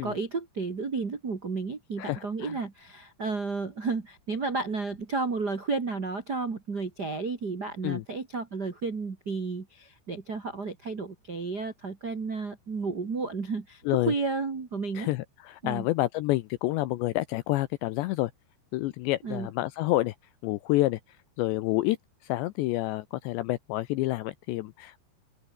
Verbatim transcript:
có Ừm. ý thức để giữ gìn giấc ngủ của mình ấy, thì bạn có nghĩ là, ờ, nếu mà bạn, ờ, cho một lời khuyên nào đó cho một người trẻ đi thì bạn, ờ, Ừm. sẽ cho cái lời khuyên gì để cho họ có thể thay đổi cái, ơ, thói quen, ơ, ngủ muộn, thức Rồi. khuya của mình ấy? À, Ừm. với bản thân mình thì cũng là một người đã trải qua cái cảm giác đó rồi, l nghiện, à, Ừ. mạng xã hội này, ngủ khuya này, rồi ngủ ít, sáng thì, ờ, có thể là mệt mỏi khi đi làm ấy, thì